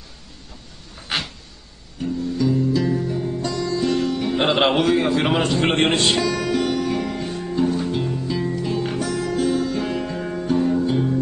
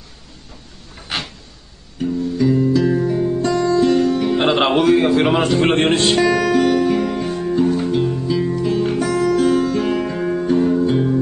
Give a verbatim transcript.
Ένα τραγούδι αφιερωμένο στο φίλο Διονύση.